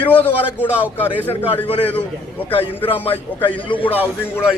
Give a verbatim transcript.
ఈ రోజు వరకు కూడా ఒక రేషన్ కార్డు ఇవ్వలేదు, ఒక ఇందిరమ్మ ఒక ఇండ్లు కూడా హౌసింగ్ కూడా